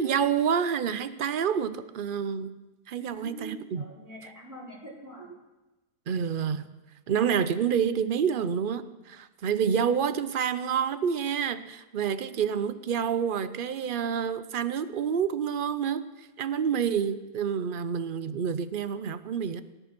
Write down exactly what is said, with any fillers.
Dâu á hay là hái táo mà có- ờ, hái dâu hái táo. Ừ. Trời, nghe đã quá, nghe thích quá à. Ừ. Năm nào chị cũng đi đi mấy lần luôn á, tại vì dâu á trong farm ngon lắm nha. Về cái chị làm mứt dâu rồi cái ờ, pha nước uống cũng ngon nữa, ăn bánh mì. Ừ, mà mình người Việt Nam không học bánh mì lắm.